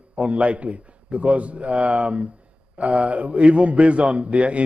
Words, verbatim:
unlikely because um, uh, even based on their